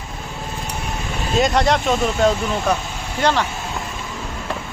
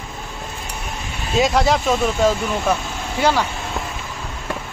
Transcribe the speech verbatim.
एक हजार चौदह रुपये दोनों का, ठीक है ना।